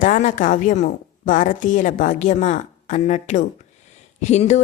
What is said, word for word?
ప్రధాన కావ్యము భారతీయుల భాగ్యమా అన్నట్లు హిందువుల